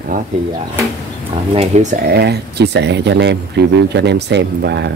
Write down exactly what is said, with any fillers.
Đó thì à, hôm nay Hiếu sẽ chia sẻ cho anh em, review cho anh em xem và